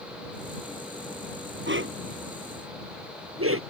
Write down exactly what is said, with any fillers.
Yeah.